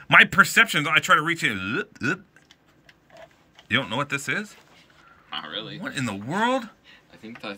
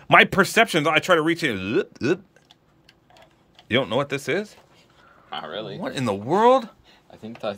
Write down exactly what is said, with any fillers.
My perceptions, I try to reach in. You don't know what this is? Not really. What in the world? I think that's